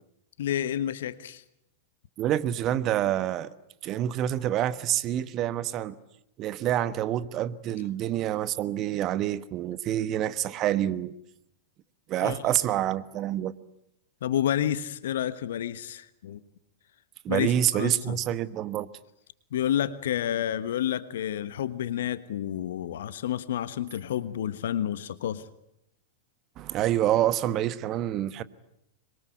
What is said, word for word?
ليه؟ ايه المشاكل؟ بيقول لك نيوزيلندا يعني ممكن مثلا تبقى قاعد في السرير تلاقي مثلا تلاقي عنكبوت قد الدنيا مثلا جاي عليك وفي هناك سحالي و... بقى اه. أسمع عن الكلام ده. طب وباريس، ايه رأيك في باريس؟ باريس في باريس باريس فرنسا. كويسة جدا برضه. بيقول لك آه، بيقول لك آه، الحب هناك، وعاصمة اسمها عاصمة الحب والفن والثقافة. أيوة أه أصلا باريس كمان